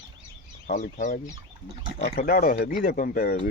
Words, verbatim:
ખાલી થવા દે આખો દાડો છે બીજે પંપે